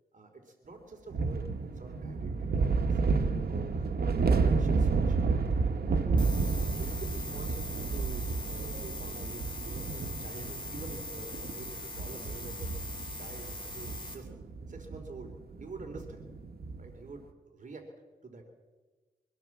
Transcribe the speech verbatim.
Uh, it's not just a word, it's our identity. It's a social structure. So, very important to uh, on our even as a child, even uh, maybe if you call a male as a child who is just six months old, he would understand, right? He would react to that.